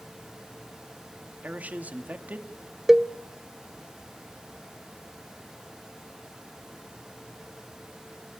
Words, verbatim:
Parishes infected.